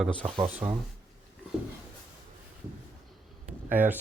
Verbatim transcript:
da saxlasın. Əgər